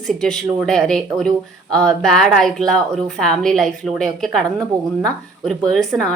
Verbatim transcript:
സിറ്റുവേഷനിലൂടെ ഒരു ഒരു ബാഡ് ആയിട്ടുള്ള ഒരു ഫാമിലി ലൈഫിലൂടെ ഒക്കെ കടന്നു പോകുന്ന ഒരു പേഴ്സൺ ആണ്